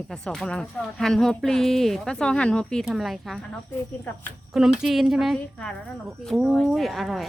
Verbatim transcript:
ป้าซอกำลังหั่นหัวปลีป้าซอหั่นหัวปลีทำอะไรคะหั่นหัวปลีกินกับขนมจีนใช่ไหมค่ะแล้วขนมจีนโอ้ยอร่อย